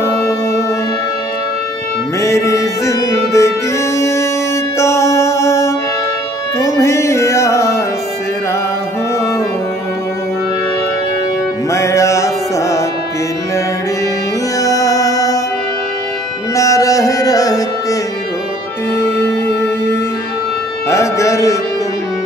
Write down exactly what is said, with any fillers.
मेरी जिंदगी का तुम्ही आसरा हो, मैं आशा की लड़ियां न रह रह के रोती, अगर तुम